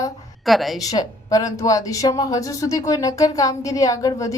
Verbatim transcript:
કરાઈ છે, પરંતુ આ દિશામાં હજુ સુધી કોઈ નક્કર કામગીરી આગળ વધી